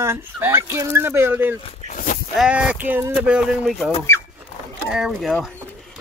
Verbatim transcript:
Back in the building. Back in the building we go. There we go.